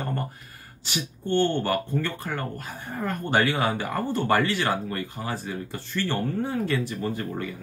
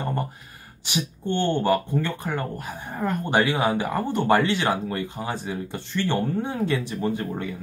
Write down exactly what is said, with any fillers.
막 짖고 막 공격하려고 하고 난리가 나는데 아무도 말리질 않는 거예요, 이 강아지들. 그러니까 주인이 없는 개인지 뭔지 모르겠는데